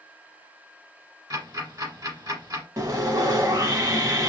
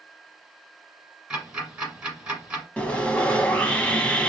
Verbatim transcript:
(no speech)